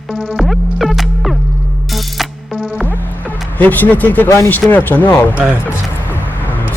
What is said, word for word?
Hepsine tek tek aynı işlemi yapacaksın değil mi abi? Evet.